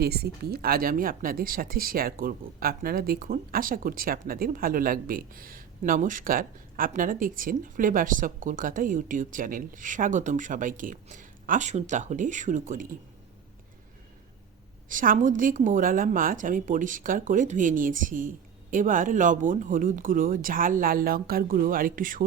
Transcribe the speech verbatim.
Recipe আজ আমি আপনাদের সাথে শেয়ার করব। আপনারা দেখুন, আশা করছি আপনাদের ভালো লাগবে। নমস্কার, আপনারা দেখছেন flavours of Kolkata YouTube channel. স্বাগতম সবাইকে। আসুন তাহলে শুরু করি। সামুদ্রিক মৌরালা মাছ আমি পরিষ্কার করে ধুয়ে নিয়েছি। এবার লবণ, হলুদ গুঁড়ো, ঝাল লাল লঙ্কার গুঁড়ো আর একটু